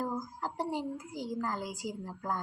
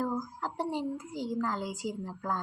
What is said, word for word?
അപ്പം എന്ത് ചെയ്യുമെന്ന് ആലോചിച്ചിരുന്നപ്പോഴാണ്